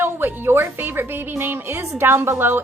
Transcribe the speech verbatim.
Know what your favorite baby name is down below